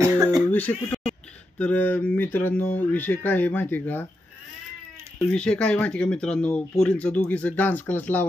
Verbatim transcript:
विषय कुठं तर मित्रांनो विषय काय आहे माहिती आहे का विषय काय माहिती का मित्रांनो पोरींचा दोघीचा डान्स क्लास लावा